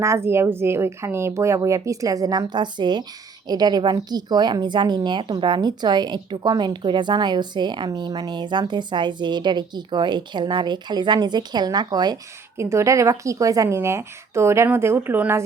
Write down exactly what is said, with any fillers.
নাজিয়াও যে ওইখানে বইয়া বইয়া পিছলা যে নামতাছে এটার এবার কী কয় আমি জানি না, তোমরা নিশ্চয় একটু কমেন্ট করে জানাইছে। আমি মানে জানতে চাই যে এটারে কী কয় এই খেলনারে, খালি জানি যে খেলনা কয় কিন্তু ওটার এবার কী কয় জানি না। তো ওটার মধ্যে উঠলো নাজিয়া